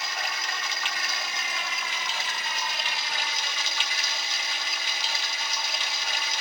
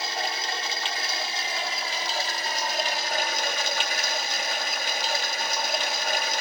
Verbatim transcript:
(no speech)